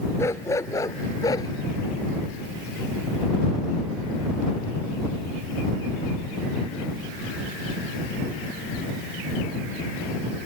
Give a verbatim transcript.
(no speech)